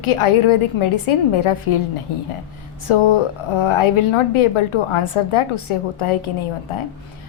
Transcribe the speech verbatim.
कि आयुर्वेदिक मेडिसिन मेरा फील्ड नहीं है, सो I will not be able to answer that, उससे होता है कि नहीं होता है।